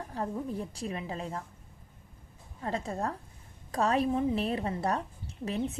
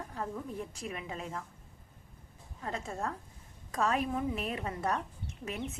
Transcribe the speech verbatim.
அதுவும் வியட்சீர் வெண்டலை தான். அடுத்ததாக காய் முன் நேர் வந்தால் வெண்